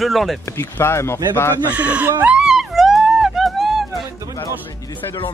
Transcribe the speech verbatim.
Je l'enlève. Ça pique pas, elle mord pas. Mais elle veut pas venir sur le doigt. Ah, Flo, quand même. Il essaie de l'enlever.